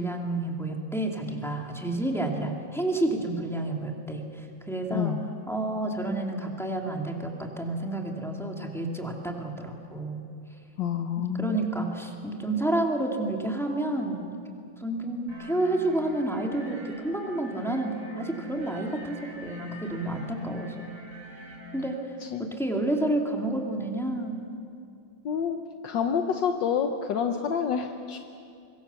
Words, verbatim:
불량해 보였대. 자기가 죄질이 아니라 행실이 좀 불량해 보였대. 그래서 음. 어 저런 애는 가까이 하면 안 될 것 같다는 생각이 들어서 자기 일찍 왔다 그러더라고. 어. 그러니까 좀 사랑으로 좀 이렇게 하면 좀 케어해주고 하면 아이들도 이렇게 금방금방 변하는, 아직 그런 나이 같아서 그래. 난 그게 너무 안타까워서. 근데 어떻게 열네 살을 감옥을 보내냐? 음, 감옥에서도 그런 사랑을